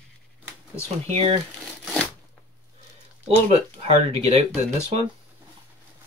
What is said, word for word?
This one here, a little bit harder to get out than this one.